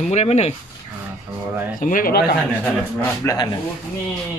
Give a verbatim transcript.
Samurai mana? Ha, samurai. Samurai kat belakang. Sana, sana. Sebelah sana. Oh, ni.